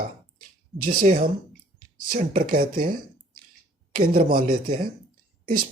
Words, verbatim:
जिसे हम सेंटर कहते हैं, केंद्र मान लेते हैं। इस